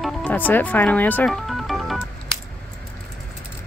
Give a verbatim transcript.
That's it? Final answer?